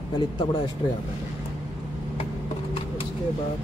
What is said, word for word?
पहले इतना बड़ा एक्स्ट्रा आता है, उसके बाद